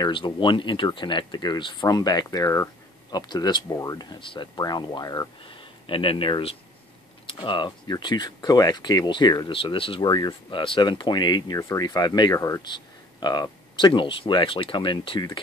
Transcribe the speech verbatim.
There's the one interconnect that goes from back there up to this board. That's that brown wire. And then there's uh, your two coax cables here. So this is where your uh, seven point eight and your thirty-five megahertz uh, signals would actually come into the